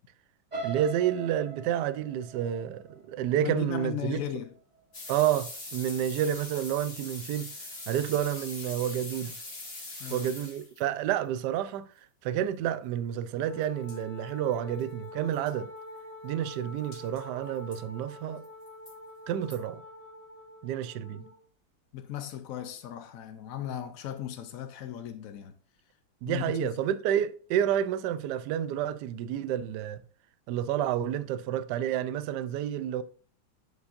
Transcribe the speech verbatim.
اللي هي زي ال- البتاعة دي اللي, س... اللي هي كانوا مدينة من منزلين. نيجيريا. اه من نيجيريا مثلا، اللي هو انت من فين؟ قالت له انا من وجدود. مم. وجدود. فلا بصراحة، فكانت لا من المسلسلات يعني اللي اللي حلوة وعجبتني، وكامل العدد. دينا الشربيني بصراحة انا بصنفها قمة الروعة. دينا الشربيني بتمثل كويس الصراحة يعني، وعاملة شوية مسلسلات حلوة جدا يعني. دي من حقيقة. مسلسل. طب انت ايه ايه رأيك مثلا في الافلام دلوقتي الجديدة اللي, اللي طالعة واللي انت اتفرجت عليها؟ يعني مثلا زي اللي